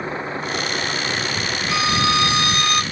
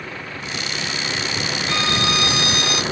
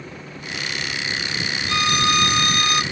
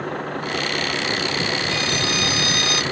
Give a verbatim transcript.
(no speech)